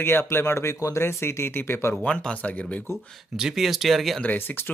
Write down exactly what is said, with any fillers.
Apply ಮಾಡಬೇಕು ಅಂದರೆ C T E T paper one pass ಆಗಿರಬೇಕು. ಜಿ ಪಿ ಎಸ್ ಟಿ ಆರ್ಗೆ ಅಂದರೆ ಸಿಕ್ಸ್ ಟು